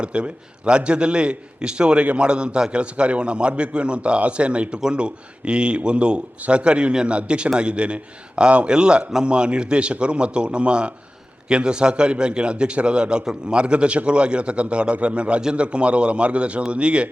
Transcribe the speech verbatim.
ಮಾಡ್ತೇವೆ. ರಾಜ್ಯದಲ್ಲೇ ಇಷ್ಟರವರೆಗೆ ಮಾಡದಂತಹ ಕೆಲಸ ಕಾರ್ಯವನ್ನು ಮಾಡಬೇಕು ಎನ್ನುವಂಥ ಆಸೆಯನ್ನು ಇಟ್ಟುಕೊಂಡು ಈ ಒಂದು ಸಹಕಾರಿ ಯೂನಿಯನ್ನ ಅಧ್ಯಕ್ಷನಾಗಿದ್ದೇನೆ. ಎಲ್ಲ ನಮ್ಮ ನಿರ್ದೇಶಕರು ಮತ್ತು ನಮ್ಮ ಕೇಂದ್ರ ಸಹಕಾರಿ ಬ್ಯಾಂಕಿನ ಅಧ್ಯಕ್ಷರಾದ doctor ಮಾರ್ಗದರ್ಶಕರು ಆಗಿರತಕ್ಕಂತಹ doctor M N Rajendra Kumar ಅವರ ಮಾರ್ಗದರ್ಶನದೊಂದಿಗೆ